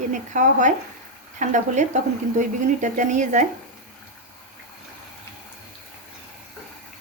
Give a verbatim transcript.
এনে খাওয়া হয় ঠান্ডা হলে, তখন কিন্তু ওই বেগুনিটা নিয়ে যায়।